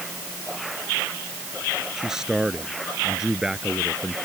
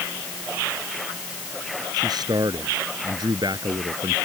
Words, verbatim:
She started and drew back a little from